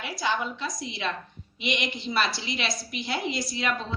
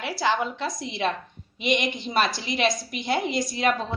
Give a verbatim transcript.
चावल का सीरा। ये एक हिमाचली रेसिपी है। ये सीरा बहुत